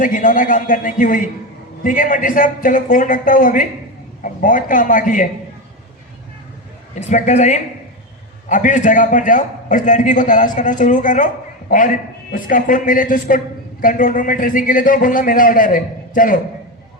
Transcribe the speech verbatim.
घिनौना काम करने की हुई। ठीक है मंत्री साहब, चलो फोन रखता हूँ अभी, अब बहुत काम बाकी है। इंस्पेक्टर सहीम, अभी उस जगह पर जाओ और उस लड़की को तलाश करना शुरू करो और उसका फोन मिले तो उसको कंट्रोल रूम में ट्रेसिंग के लिए दो, बोलना मेरा ऑर्डर है। चलो।